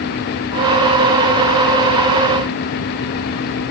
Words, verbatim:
(no speech)